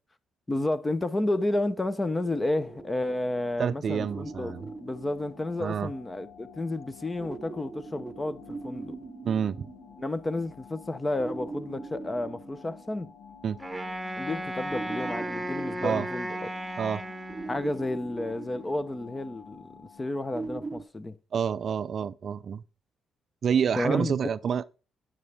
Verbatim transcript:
بالظبط. انت فندق دي لو انت مثلا نازل ايه، آه تلات مثلا ايام فندق، مثلا. بالظبط انت نازل اه. اصلا تنزل بسين وتاكل وتشرب وتقعد في الفندق. امم. انما انت نازل تتفسح، لا يابا خد لك شقة مفروشة احسن. دي بتتأجر باليوم عادي، دي بالنسبة لهم اه. فندق اصلا. اه. حاجة زي ال... زي الأوض اللي هي السرير الواحد عندنا في مصر دي. اه. اه. اه. اه. اه. زي حاجه تمام. بسيطه طبعا.